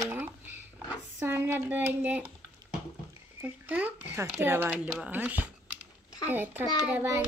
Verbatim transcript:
Sonra böyle burada tahterevalli var. Evet, tahterevalli